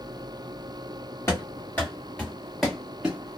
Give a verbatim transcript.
(no speech)